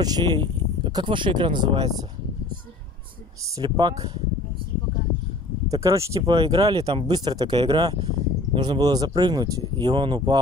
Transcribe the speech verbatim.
Короче, как ваша игра называется? Слепак. Так, короче, типа играли, там быстрая такая игра. Нужно было запрыгнуть, и он упал.